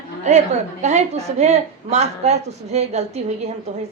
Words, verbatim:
अरे तो कहें तू सुबह माफ कर, तू सुबह गलती हुई हम तो